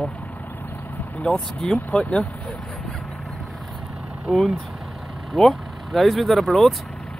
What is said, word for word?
den ganzen Klump halt, ne? Und ja, da ist wieder der Platz.